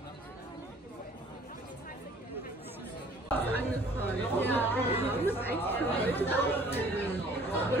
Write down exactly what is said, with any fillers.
Angefallen. Ja, das ist echt cool.